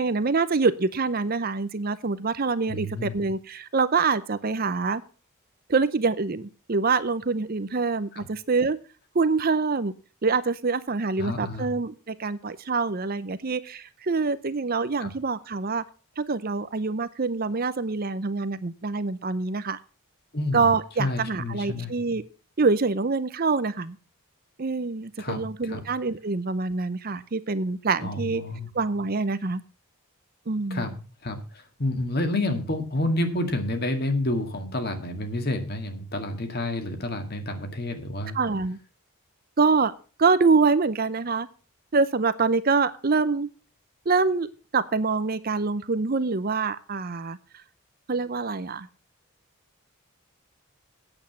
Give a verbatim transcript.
นะไม่น่าจะหยุดอยู่แค่นั้นน่ะค่ะ จริง ๆ แล้วสมมุติว่าถ้าเรามีเงินอีกสเต็ปหนึ่ง อืม เราก็อาจจะไปหาธุรกิจอย่างอื่น หรือว่าลงทุนอย่างอื่นเพิ่ม อคารับ จจะซื้อหุ้นเพิ่ม หรืออาจจะซื้ออสังหาริอมทรัพย์เพิ่า มๆ ในการปล่อยเช่า หรืออะไรอย่างเงี้ย ที่ คือจริง ๆ แล้วอย่คางที่รับ บอกค่ะว่า ถ้าเกิดเราอายุมากขึ้น เราไม่น่าจะมีแรงทำงานหนัก ๆ ได้เหมือนตอนนี้น่ะค่ะ กอืม ็ใชอยากจะหาอะไร่ ทๆ ๆ ี่อยู่เฉย ๆ แล้วเงินเข้าน่ะค่ะ อืม อาจจะคเป็นลงทุนในรับ ๆ ด้านอื่น ๆ ประมาณนั้นค่ะ ที่เป็นแพลนอ๋ที่อ วางไว้อะนะคะ อืม ครับ ครับ อืม ๆ แล้ว แล้วอย่างพวกหุ้นที่พูดถึงเนี่ย ได้ ได้ดูของตลาดไหนเป็นพิเศษไหม? อย่างตลาดในไทย หรือตลาดในต่างประเทศ หรือว่า? ค่ะ ก็ ก็ดูไว้เหมือนกันนะคะ คือสำหรับตอนนี้ก็เริ่ม เริ่มกลับไปมองในการลงทุนหุ้น หรือว่า อ่า เขาเรียกว่าอะไรอะ